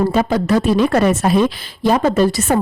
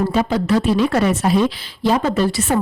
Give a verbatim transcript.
कोणत्या पद्धतीने करायचं आहे याबद्दलची